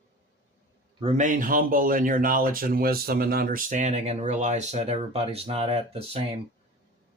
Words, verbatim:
Remain humble in your knowledge and wisdom and understanding, and realize that everybody's not at the same